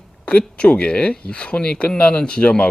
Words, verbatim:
끝쪽에 이 손이 끝나는 지점하고